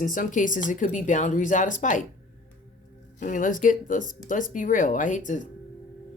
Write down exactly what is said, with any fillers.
In some cases, it could be boundaries out of spite. I mean, let's get let's let's be real. I hate to